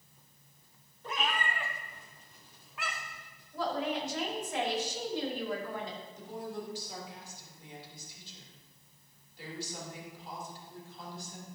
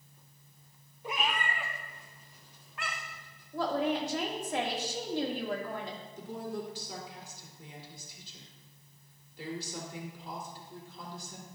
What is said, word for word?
What would Aunt Jane say if she knew you were going to... The boy looked sarcastically at his teacher. There was something positively condescending